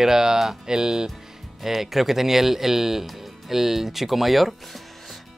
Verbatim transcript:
Era el, eh, creo que tenía el, el, el chico mayor.